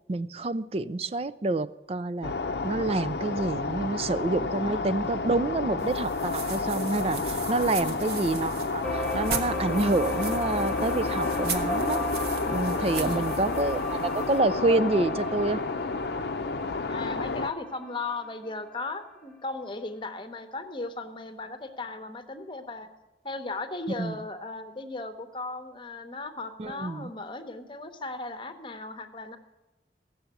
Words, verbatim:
mình không kiểm soát được coi là nó làm cái gì, nó sử dụng cái máy tính có đúng cái mục đích học tập hay không, hay là nó làm cái gì nó nó nó, nó ảnh hưởng uh, tới việc học của nó. Thì mình có cái bạn có cái lời khuyên gì cho tôi không? À, mấy cái đó thì không lo, bây giờ có công nghệ hiện đại mà có nhiều phần mềm bà có thể cài vào máy tính để bà theo dõi cái giờ ừ. uh, cái giờ của con uh, nó hoặc ừ. nó mở những cái website hay là app nào, hoặc là nó